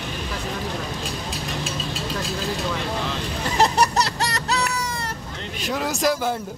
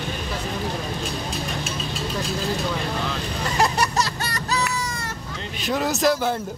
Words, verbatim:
शुरू से बंद।